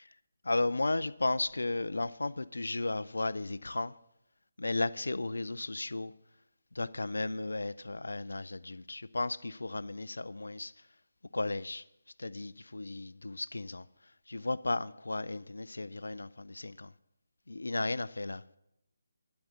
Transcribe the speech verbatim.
Alors moi, je pense que l'enfant peut toujours avoir des écrans, mais l'accès aux réseaux sociaux doit quand même être à un âge adulte. Je pense qu'il faut ramener ça au moins au collège, c'est-à-dire qu'il faut dire douze, quinze ans. Je ne vois pas en quoi Internet servira à un enfant de cinq ans. Il, il n'a rien à faire là.